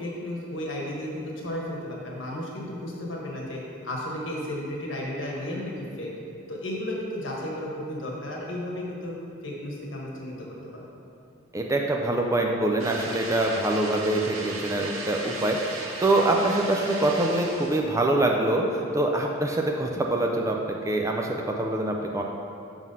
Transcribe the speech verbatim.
একটু ওই আইডি দিয়ে কিন্তু ছড়ায় ফেলতে পারবেন। মানুষ কিন্তু বুঝতে পারবে না যে আসলে কি এই সেলিব্রিটির আইডিটা রিয়েল নাকি ফেক। তো এইগুলো কিন্তু যাচাই করা খুবই দরকার। আর এইভাবে কিন্তু ফেক নিউজ থেকে আমরা চিহ্নিত করতে পারব। এটা একটা ভালো পয়েন্ট বললেন। আসলে এটা ভালোভাবে দেখে চেনার একটা উপায়। তো আপনার সাথে আসলে কথা বলে খুবই ভালো লাগলো। তো আপনার সাথে কথা বলার জন্য আপনাকে আমার সাথে কথা বলার জন্য আপনাকে অ